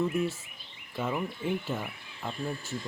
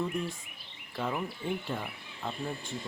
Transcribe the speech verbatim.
do this কারণ এইটা আপনার জীবন